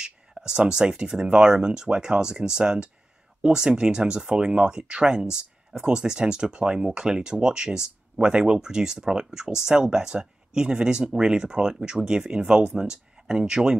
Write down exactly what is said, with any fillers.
some safety for the environment where cars are concerned, or simply in terms of following market trends. Of course, this tends to apply more clearly to watches, where they will produce the product which will sell better, even if it isn't really the product which will give involvement and enjoyment